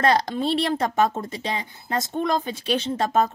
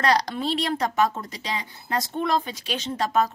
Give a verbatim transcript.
medium தப்பா கொடுத்துட்டேன், நான் ஸ்கூல் ஆஃப் எஜுகேஷன் தப்பா